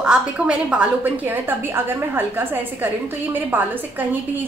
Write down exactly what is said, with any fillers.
आप देखो मैंने बाल ओपन किए हैं, तब भी अगर मैं हल्का सा ऐसे करूँ तो ये मेरे बालों से कहीं भी